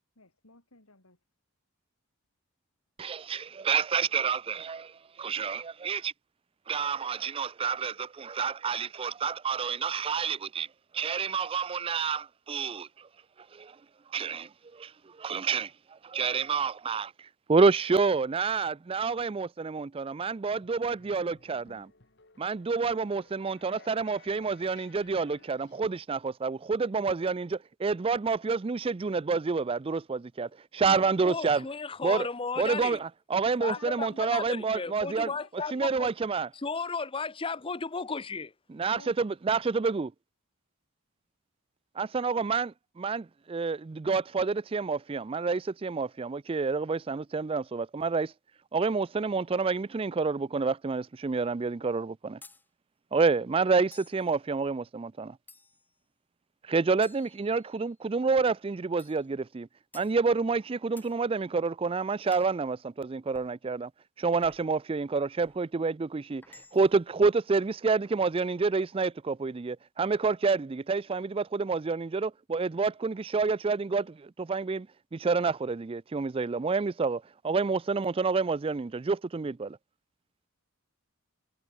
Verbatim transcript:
مرسی. محسن جان بس بستش درازه کجا؟ یه چی دم حاجی نصر رضا پونصد علی فرصت آره اینا خیلی بودیم. کریم آقامونم بود. کریم؟ کدوم کریم؟ کریم آقمن. برو شو. نه نه آقای محسن مونتانا، من با دو بار دیالوگ کردم. من دو بار با محسن مونتانا سر مافیای مازیار نینجا دیالوگ کردم، خودش نخواست قبول. خودت با مازیار نینجا ادوارد مافیاس نوش جونت بازیو ببر. درست بازی کرد، شهروند درست کرد. برو آقای محسن مونتانا آقای مازیار چی میاره وای که من شورول باید شب خودتو بکشی. نقشتو نقشتو بگو. اصلا آقا من من گادفادر تیم مافیام، من رئیس تیم مافیام. اوکی رقیق وایس هنوز ترم دارم صحبت کنم. من رئیس. آقای محسن مونتانا مگه میتونه این کارا رو بکنه وقتی من اسمشو میارم بیاد این کارا رو بکنه؟ آقا من رئیس تیم مافیام آقای محسن مونتانا. خجالت نمیکشه؟ اینا رو کدوم کدوم رو رفتی اینجوری بازی یاد گرفتیم؟ من یه بار رو مایکی کدومتون اومدم این کارا رو کنم؟ من شهروندم هستم تازه این کارا رو نکردم. شما نقش مافیا این کارا شب خودت باید بکشی. خودت خودت سرویس کردی که مازیار نینجا رئیس نیاد تو کاپوی دیگه. همه کار کردی دیگه. تهش فهمیدی بعد خود مازیار نینجا رو با ادوارد کنی که شاید شاید این گارد تفنگ به این بیچاره نخوره دیگه. تیمو میزایلا مهم نیست آقا. آقای محسن مونتانا آقای مازیار نینجا جفتتون میید بالا.